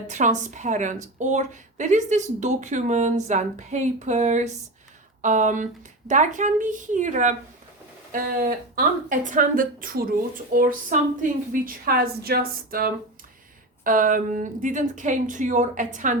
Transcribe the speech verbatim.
transparent, or there is this documents and papers. Um, there can be here a, a unattended truth or something which has just um, um, didn't came to your attention.